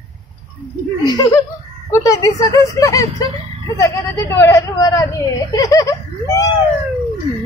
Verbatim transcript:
कुठे दिसतच नाही, सगळं त्याच्या डोळ्यांवर आली आहे.